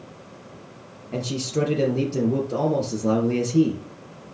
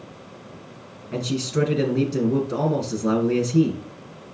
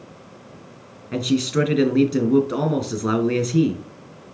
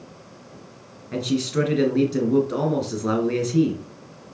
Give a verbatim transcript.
And she strutted and leaped and whooped almost as loudly as he.